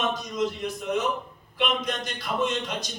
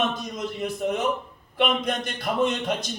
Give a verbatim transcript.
이루어지겠어요? 깡패한테 감옥에 갇힌